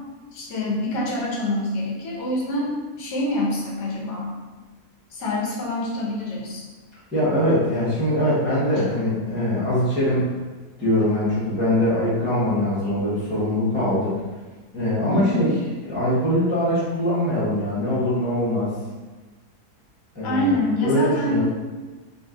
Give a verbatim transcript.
İşte birkaç araç almamız gerekir. O yüzden şey mi yapsak acaba? Servis falan tutabiliriz. Ya evet, yani şimdi evet, ben de hani e, az içerim diyorum hani, çünkü ben de ayıklanmam lazım, orada bir sorumluluk aldık. E, ama şey, alkollü de araç kullanmayalım ya, ne olur ne olmaz. E, Aynen. Ya Öyle zaten düşünüyorum.